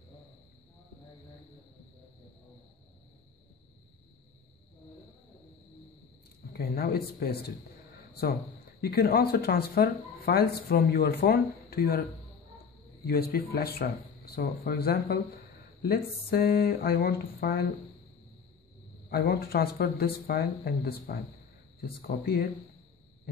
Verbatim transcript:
Okay, now it's pasted. So you can also transfer files from your phone to your U S B flash drive. So for example, let's say I want to file I want to transfer this file and this file. Just copy it